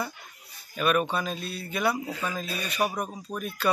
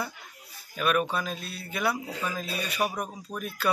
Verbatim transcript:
এবার ওখানে নিয়ে গেলাম, ওখানে নিয়ে সব রকম পরীক্ষা